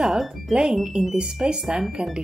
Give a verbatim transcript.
result, playing in this spacetime can be